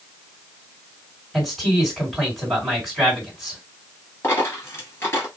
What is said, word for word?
Hence tedious complaints about my extravagance.